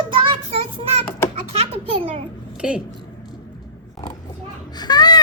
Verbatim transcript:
dot, so it's not a caterpillar. Okay. Hi.